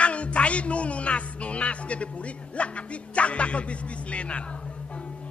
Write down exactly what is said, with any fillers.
Ang cai nununas nunas ke bepuri lakati cak bakal bisnis lenan.